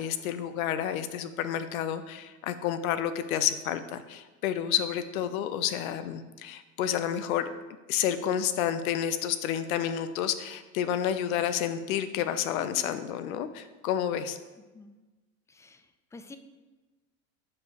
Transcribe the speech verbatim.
este lugar, a este supermercado, a comprar lo que te hace falta. Pero sobre todo, o sea, pues a lo mejor ser constante en estos treinta minutos te van a ayudar a sentir que vas avanzando, ¿no? ¿Cómo ves? Ujú. Pues sí.